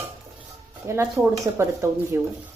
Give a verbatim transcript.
याला थोडंसं परतवून घेऊ.